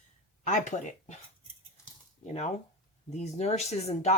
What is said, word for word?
I put it. You know, these nurses and doctors